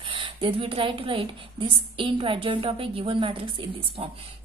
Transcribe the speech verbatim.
Then we try to write this n to adjoint of a given matrix in this form.